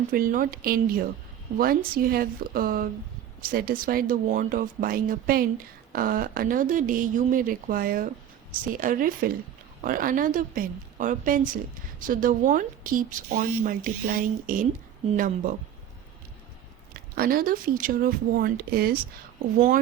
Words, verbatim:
will not end here. Once you have uh, satisfied the want of buying a pen, uh, another day you may require, say, a refill or another pen or a pencil. So the want keeps on multiplying in number. Another feature of want is want